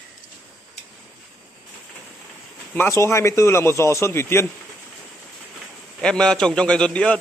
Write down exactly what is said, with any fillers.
Mã số hai mươi tư là một giò Sơn Thủy Tiên. Em trồng trong cái giòn đĩa